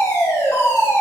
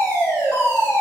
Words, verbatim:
(no speech)